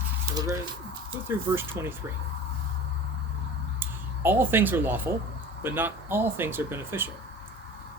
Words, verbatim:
We're going to go through verse twenty-three. All things are lawful, but not all things are beneficial.